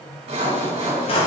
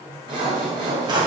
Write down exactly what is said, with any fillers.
(no speech)